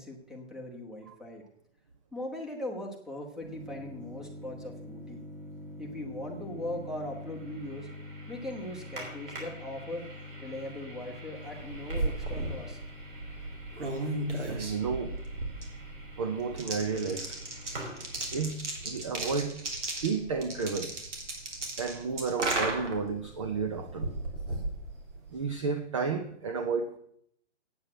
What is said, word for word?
temporary Wi-Fi. Mobile data works perfectly fine in most parts of Ooty. If we want to work or upload videos, we can use cafes that offer reliable Wi-Fi at no extra cost. Round And dice. you know, one more thing I realized, if we avoid peak time travel and move around early mornings or late afternoon, we save time and avoid